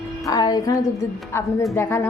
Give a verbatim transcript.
আর এখানে তো আপনাদের দেখালাম